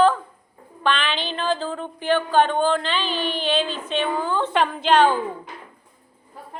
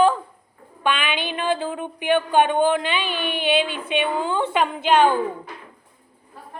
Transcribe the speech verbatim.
પાણીનો દુરુપયોગ કરવો નહીં એ વિશે હું સમજાવું.